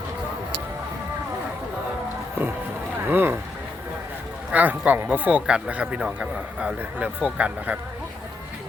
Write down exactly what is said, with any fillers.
อ่ะกล่องบ่โฟกัสแล้วครับพี่น้องครับเอาเลยเริ่มโฟกัสแล้วครับ